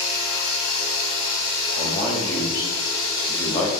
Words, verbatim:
And mind use, if you like